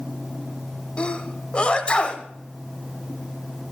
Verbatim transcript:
(no speech)